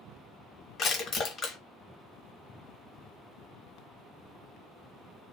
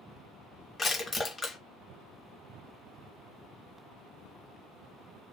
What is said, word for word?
(no speech)